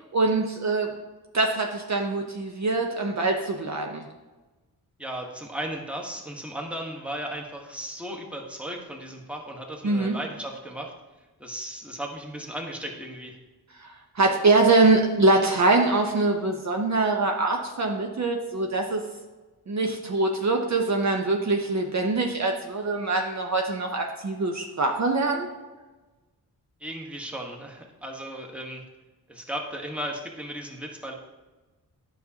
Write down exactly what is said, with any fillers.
Und, äh, das hat dich dann motiviert, am Ball zu bleiben? Ja, zum einen das und zum anderen war er einfach so überzeugt von diesem Fach und hat das mit einer Mhm. Leidenschaft gemacht. Das das hat mich 'n bisschen angesteckt irgendwie. Hat er denn Latein auf 'ne besondere Art vermittelt, sodass es nicht tot wirkte, sondern wirklich lebendig, als würde man 'ne heute noch aktive Sprache lernen? Irgendwie schon. Also, ähm, es gab da immer es gibt immer diesen Witz, weil